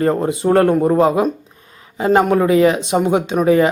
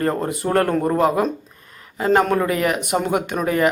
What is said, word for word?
ஒரு சூழலும் உருவாகும். நம்மளுடைய சமூகத்தினுடைய